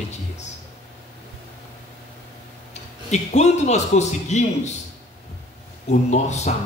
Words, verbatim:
dias. E quando nós conseguimos, o nosso